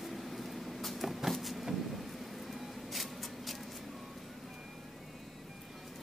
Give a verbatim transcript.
(no speech)